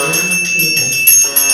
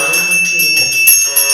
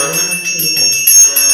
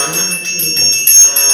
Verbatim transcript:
(no speech)